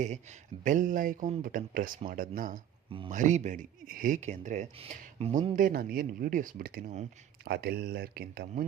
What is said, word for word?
Bell icon button press ಮಾಡೋದನ್ನ ಮರಿಬೇಡಿ. ಏಕೆ ಅಂದರೆ ಮುಂದೆ ನಾನು ಏನು ವೀಡಿಯೋಸ್ ಬಿಡ್ತೀನೋ ಅದೆಲ್ಲರಿಗಿಂತ ಮುಂಚೆ